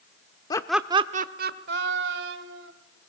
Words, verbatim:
(no speech)